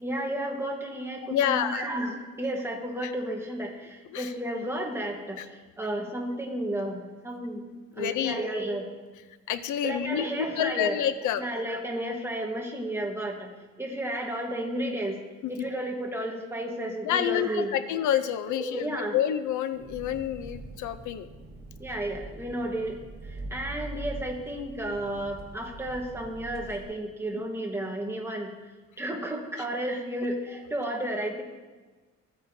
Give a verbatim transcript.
Yeah, you have got any air Yeah, cooking machine? Yes, I forgot to mention that. Yes, you have got that. Uh, something, uh, some, uh, yeah, very, yeah, the, actually like an many hair people were fryer. like, uh, Yeah, like an air fryer machine you have got. If you add all the ingredients, it will only put all the spices. It yeah, will even for only, cutting also, we should, we yeah, don't want even need chopping. yeah, yeah. We know it. And yes, I think uh, after some years, I think you don't need uh, anyone to cook or else you to order. I think